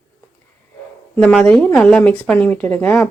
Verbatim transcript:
இந்த மாதிரி நல்லா மிக்ஸ் பண்ணி விட்டுடுங்க.